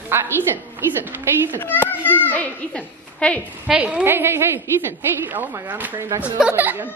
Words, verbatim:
Uh, Ethan, Ethan, hey Ethan, hey Ethan, hey, hey, hey, hey, hey, Ethan, hey, oh my god, I'm turning back to the light again.